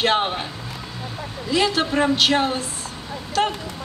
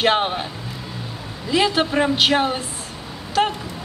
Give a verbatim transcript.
пела. Лето промчалось так